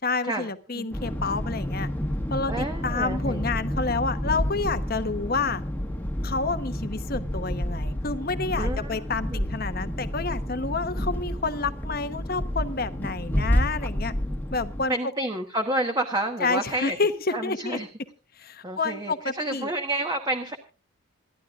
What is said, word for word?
ใช่ เปค็น่ะ ศิลปิน K-pop อะไรอย่างเงี้ย พอเราอติดตามผลงา นเขาแล้วอะ เราก็อยากจะรู้ว่า เขาอะมีชีวิตส่วนตัวยังไง คือไม่ได้ออยากจะไปตามติืม ่งขนาดนั้น แต่ก็อยากจะรู้ว่า เออ เขามีคนรักไหม เขาชอบคนแบบไหนนะ อะไรอย่างเงี้ย แบบวันปก เป็นติ่งเขาด้วยหรือเปล่าคะ? หใรชือว่าแค่อยากจะ อ่า ไม่ใช่ ่ ๆ ๆ โอๆ วเค ันปกถ้า ถ้าเกิดติ พูดง่าย ๆ ว่าเป็น แฟ